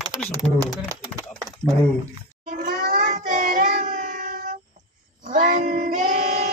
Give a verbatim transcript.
ఇప్పుడు మరి